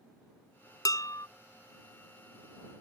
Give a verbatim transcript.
(no speech)